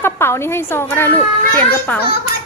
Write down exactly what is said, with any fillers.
กระเป๋านี่ให้ซอก็ได้ลูกเปลี่ยนกระเป๋า